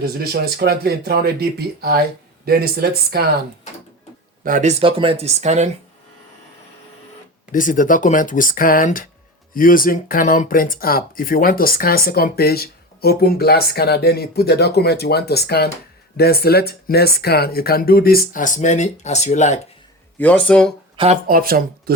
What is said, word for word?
Resolution is currently in three hundred D P I. Then select scan. Now this document is scanning. This is the document we scanned using Canon Print app. If you want to scan second page, open Glass Scanner, then you put the document you want to scan, then select Next Scan. You can do this as many as you like. You also have option to